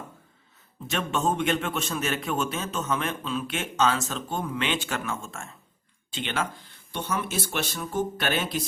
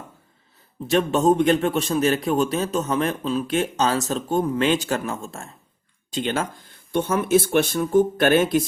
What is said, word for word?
जब बहुविकल्पीय क्वेश्चन दे रखे होते हैं तो हमें उनके आंसर को मैच करना होता है, ठीक है ना। तो हम इस क्वेश्चन को करें किसी